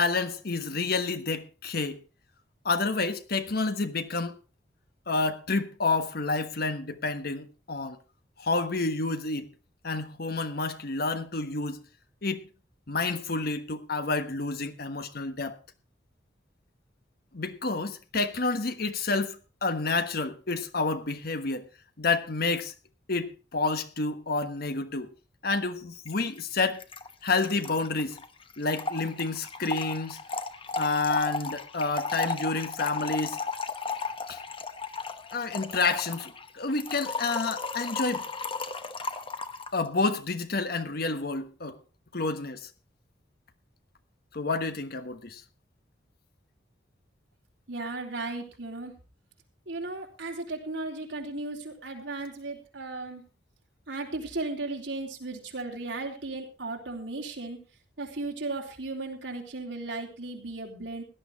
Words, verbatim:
balance is really the key. Otherwise, technology become a trip of lifeline depending on how we use it, and human must learn to use it mindfully to avoid losing emotional depth. Because technology itself are natural, it's our behavior that makes it positive or negative. And if we set healthy boundaries like limiting screens and uh, time during families uh, interactions, we can uh, enjoy uh, both digital and real world uh, closeness. So what do you think about this? Yeah, right. You know, you know, as the technology continues to advance with um, artificial intelligence, virtual reality, and automation, the future of human connection will likely be a blend